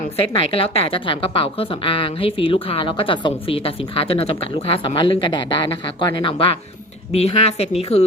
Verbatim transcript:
เซตไหนก็แล้วแต่จะแถมกระเป๋าเครื่องสำอางให้ฟรีลูกค้าแล้วก็จัดส่งฟรีแต่สินค้าจำนวนจำกัดลูกค้าสามารถเลื่อนกระแดดได้นะคะก็แนะนำว่า บี ห้า เซตนี้คือ